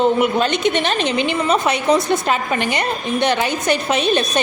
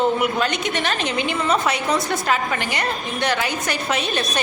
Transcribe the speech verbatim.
உங்களுக்கு வலிக்குதுன்னா நீங்கள் மினிமமாக ஃபைவ் கவுண்ட்ஸில் ஸ்டார்ட் பண்ணுங்கள். இந்த right side five, left side